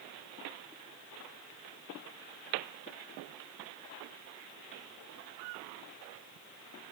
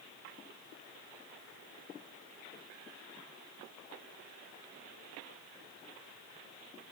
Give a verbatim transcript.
(no speech)